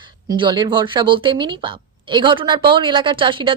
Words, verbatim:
জলের ভরসা বলতে মিনি পাম্প। এই ঘটনার পর এলাকার চাষিরা